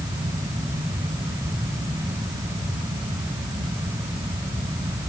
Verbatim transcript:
(no speech)